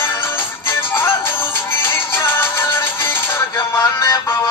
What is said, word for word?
(no speech)